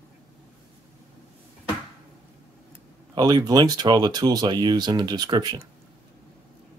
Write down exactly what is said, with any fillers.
I'll leave links to all the tools I use in the description.